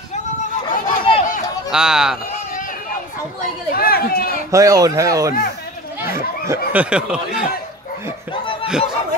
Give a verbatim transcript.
À. Hơi ồn, hơi ồn.